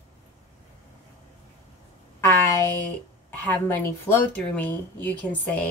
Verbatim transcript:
I have money flow through me, you can say,